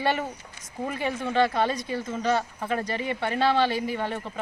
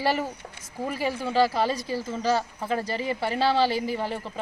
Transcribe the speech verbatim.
పిల్లలు స్కూల్కి వెళ్తుండ్రా, కాలేజీకి వెళ్తుండ్రా, అక్కడ జరిగే పరిణామాలు ఏంది, వాళ్ళ యొక్క